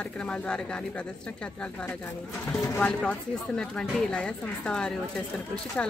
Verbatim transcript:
కార్యక్రమాల ద్వారా కానీ ప్రదర్శన క్షేత్రాల ద్వారా కానీ వాళ్ళు ప్రోత్సహిస్తున్నటువంటి లయ సంస్థ వారు చేస్తున్న కృషి చాలా